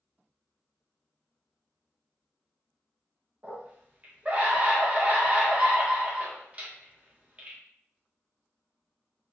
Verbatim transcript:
(no speech)